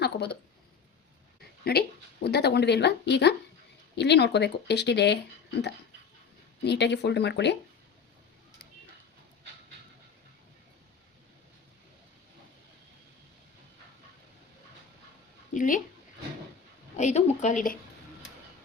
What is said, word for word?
ಹಾಕೋಬೋದು. ನೋಡಿ ಉದ್ದ ತೊಗೊಂಡ್ವಿ ಅಲ್ವಾ, ಈಗ ಇಲ್ಲಿ ನೋಡ್ಕೋಬೇಕು ಎಷ್ಟಿದೆ ಅಂತ. ನೀಟಾಗಿ ಫೋಲ್ಡ್ ಮಾಡ್ಕೊಳ್ಳಿ. ಇಲ್ಲಿ ಐದು ಮುಕ್ಕಾಲಿದೆ.